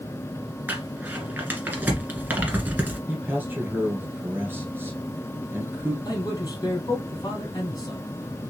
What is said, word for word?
He pastured her with caresses and cooped. I am going to spare both the Father and the Son.